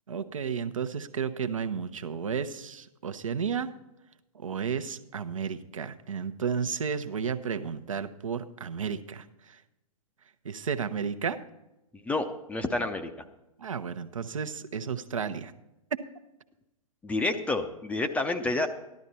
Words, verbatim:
Ok, entonces creo que no hay mucho. O es Oceanía o es América. Entonces voy a preguntar por América. ¿Es en América? No, no está en América. Ah, bueno, entonces es Australia. Directo, directamente ya.